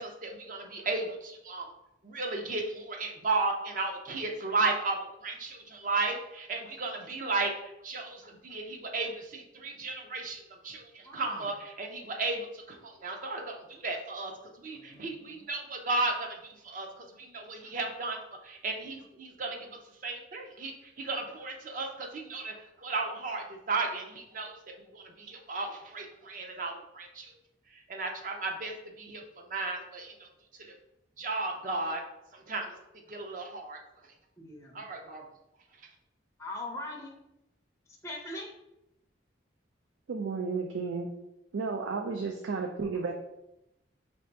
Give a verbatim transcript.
us that we're going to be able to um, really get more involved in our kids' life, our grandchildren's life, and we're going to be like Joseph did. He was able to see three generations of children come up, Right. and he was able to come on now. God gonna do that for us because we he we Mm-hmm. know what God gonna do for us because we know what He have done for, and He's He's gonna give us the same thing. He He gonna pour into us because He know that what our heart desire, and He knows that we want to be here for our great grand and our grandchildren. And I try my best to be here for mine, but you know, due to the job, God, sometimes it's, it get a little hard for me. Yeah. All right, Barbara. All righty. Stephanie? Good morning again. No, I was just kind of piggyback.